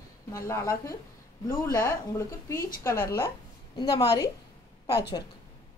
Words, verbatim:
நல்ல அழகு ப்ளூவில் உங்களுக்கு பீச் கலரில் இந்த மாதிரி பேட்ச் ஒர்க்.